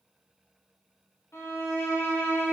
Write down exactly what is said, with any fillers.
(no speech)